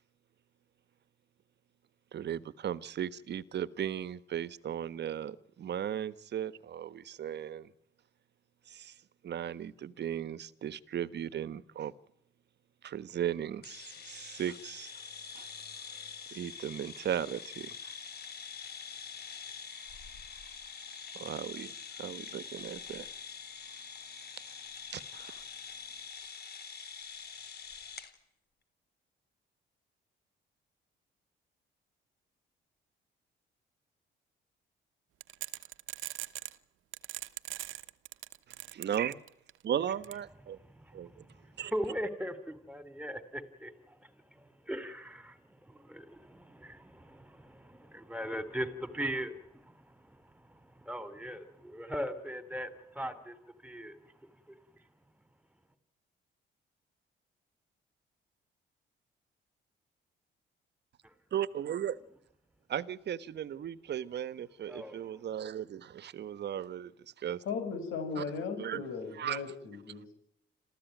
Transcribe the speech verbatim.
Do they become six ether beings based on their mindset, or are we saying nine ether beings distributing or presenting six ether mentality? Or how we how we looking at that? No? Well, all right. Where everybody at? Everybody that disappeared. Oh, yes. I said that Todd disappeared. I could catch it in the replay, man, if it, if it was already if it was already discussed. Hopefully someone else would have addressed you.